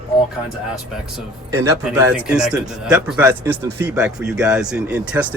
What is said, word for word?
all kinds of aspects of and that provides instant that. that provides instant feedback for you guys in, in testing